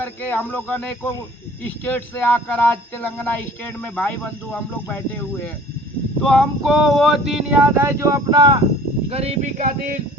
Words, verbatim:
करके हम लोगों ने को स्टेट से आकर आज तेलंगाना स्टेट में भाई बंधु हम लोग बैठे हुए हैं। तो हमको वो दिन याद है जो अपना गरीबी का दिन